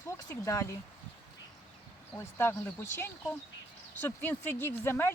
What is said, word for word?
Фоксик далі. Ось так глибоченько, щоб він сидів в земельці.